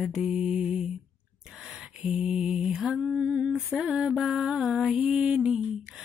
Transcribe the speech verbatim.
दे। हे हंस वाहिनी